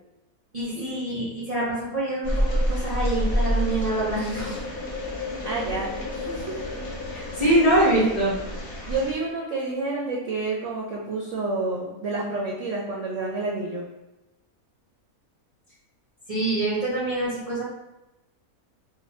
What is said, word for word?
Y si y se la pasan poniendo un poco de cosas ahí en plan ordenador mágico. Ah, ya. Sí, no he visto. Yo vi uno que dijeron de que él como que puso de las prometidas cuando le dan el anillo. Sí, yo he visto también así cosas